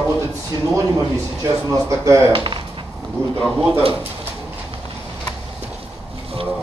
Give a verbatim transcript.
Работать с синонимами. Сейчас у нас такая будет работа.